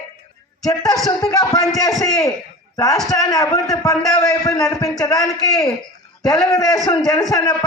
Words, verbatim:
చిత్తశుద్ధిగా పనిచేసి రాష్ట్రాన్ని అభివృద్ధి పొందే వైపు నడిపించడానికి తెలుగుదేశం జనసేన